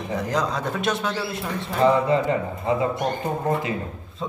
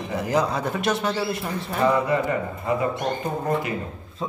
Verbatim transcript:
يا هذا في الجهاز هذا ولا شلون اسمه؟ هذا لا لا هذا بورتو بلوتينو.